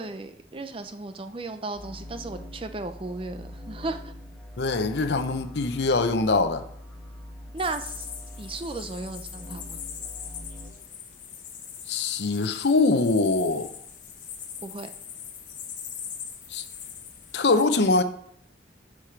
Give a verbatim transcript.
对，日常生活中会用到的东西，但是我却被我忽略了。对，日常中必须要用到的。那洗漱的时候用得上它吗？洗漱不会。特殊情况